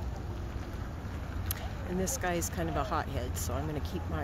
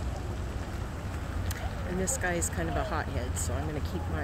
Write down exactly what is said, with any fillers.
And this guy is kind of a hothead, so I'm going to keep my